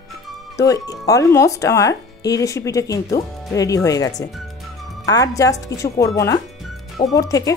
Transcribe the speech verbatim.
তো অলমোস্ট আমার এই রেসিপিটা কিন্তু রেডি হয়ে গেছে। আর জাস্ট কিছু করব না, ওপর থেকে